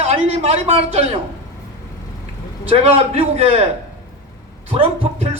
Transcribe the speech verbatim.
아니니 말이 많았잖아요. 제가 미국에 트럼프 필